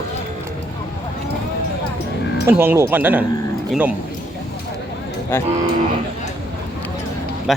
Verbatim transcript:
มันห่วงลูกมันนั่นน่ะอีนมไปไป